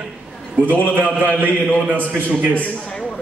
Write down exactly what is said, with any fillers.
with all of our Bailey and all of our special guests.